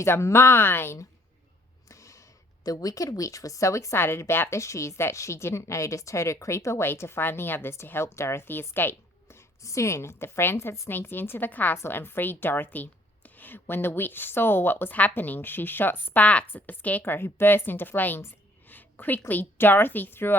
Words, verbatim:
These are mine. The Wicked Witch was so excited about the shoes that she didn't notice Toto creep away to find the others to help Dorothy escape. Soon, the friends had sneaked into the castle and freed Dorothy. When the witch saw what was happening, she shot sparks at the Scarecrow, who burst into flames. Quickly, Dorothy threw